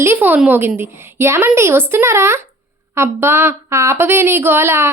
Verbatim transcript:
మళ్ళీ ఫోన్ మోగింది. ఏమండి వస్తున్నారా? అబ్బా ఆపవే నీ గోల,